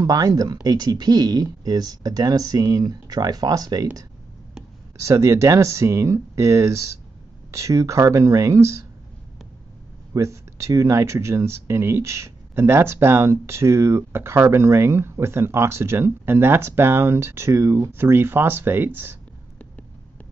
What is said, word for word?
combine them. A T P is adenosine triphosphate. So the adenosine is two carbon rings with two nitrogens in each, and that's bound to a carbon ring with an oxygen, and that's bound to three phosphates.